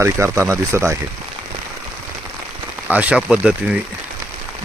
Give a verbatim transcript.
करताना दिसत आहे. अशा पद्धतीने